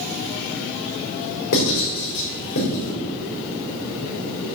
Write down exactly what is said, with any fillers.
(no speech)